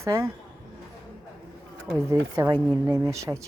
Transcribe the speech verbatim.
Це, ось дивіться, ванільний мішечок.